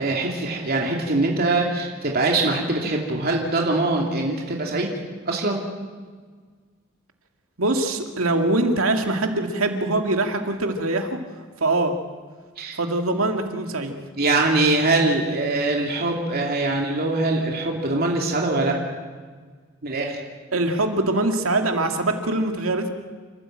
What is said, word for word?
آآ حتّة ح يعني حتّة إن أنت تبقى عايش مع حد بتحبه، هل ده ضمان إن أنت تبقى سعيد أصلًا؟ بُص، لو أنت عايش مع حد بتحبه وهو بيريّحك وأنت بتريّحه، فآه، فده ضمان إنك تكون سعيد. يعني هل آآ الحُب آآ يعني اللي هو هل الحُب ضمان للسعادة والّا لأ؟ من الآخر. الحب ضمان للسعادة مع ثبات كل المتغيرات